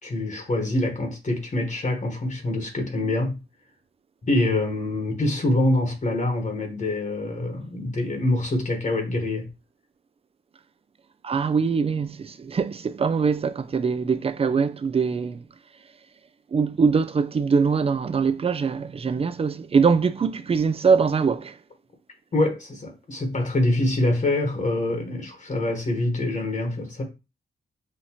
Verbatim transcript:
Tu choisis la quantité que tu mets de chaque en fonction de ce que tu aimes bien. Et euh, puis souvent dans ce plat-là, on va mettre des, euh, des morceaux de cacahuètes grillés. Ah oui, oui, c'est c'est- c'est pas mauvais ça quand il y a des, des cacahuètes ou des ou, ou d'autres types de noix dans, dans les plats, j'ai- j'aime bien ça aussi. Et donc du coup, tu cuisines ça dans un wok. Ouais, c'est ça. C'est pas très difficile à faire. Euh, je trouve que ça va assez vite et j'aime bien faire ça.